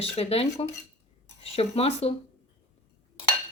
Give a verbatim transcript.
швиденько, щоб масло